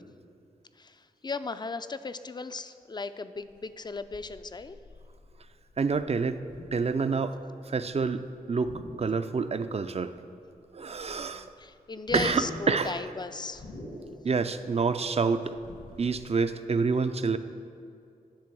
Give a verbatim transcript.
Your Maharashtra festivals like a big, big celebrations, right? And your Tele- Telangana festival look colorful and cultural. India is so diverse. Yes, north, south, east, west, everyone celebrates.